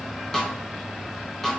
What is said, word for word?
(no speech)